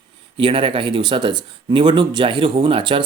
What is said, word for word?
येणाऱ्या काही दिवसातच निवडणूक जाहीर होऊन आचार